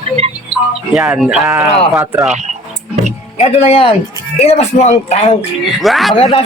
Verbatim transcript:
Yan, ah, uh, quattro. Ganito lang yan. Ilabas mo ang tank. What?